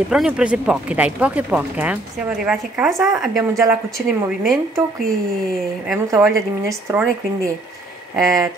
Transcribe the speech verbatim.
Però ne ho prese poche, dai, poche poche eh. Siamo arrivati a casa, abbiamo già la cucina in movimento, qui è venuta voglia di minestrone, quindi eh,